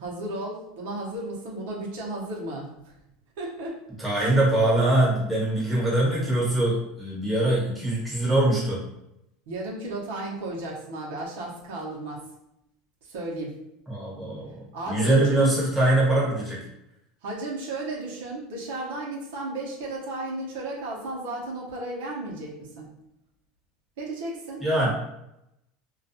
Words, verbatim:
Hazır ol. Buna hazır mısın? Buna bütçen hazır mı? Tahin de pahalı ha. Benim bildiğim kadarıyla kilosu e, bir ara iki yüz üç yüz lira olmuştu. Yarım kilo tahin koyacaksın abi. Aşağısı kaldırmaz. Söyleyeyim. Allah. Abi yüz elli milyon sırf tahine para mı gidecek? hacım şöyle düşün. Dışarıdan gitsen beş kere tahinli çörek alsan zaten o parayı vermeyecek misin? Vereceksin. Yani